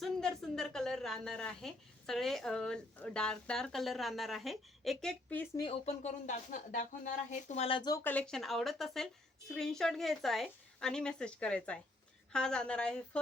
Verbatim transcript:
सुंदर सुंदर कलर राहणार आहे, सगळे डार्क डार्क कलर राहणार आहे। एक एक पीस मी ओपन करून दाखवणार आहे। तुम्हाला जो कलेक्शन आवडत असेल स्क्रीनशॉट घ्यायचा आहे आणि मेसेज करायचा आहे। हा जाणार आहे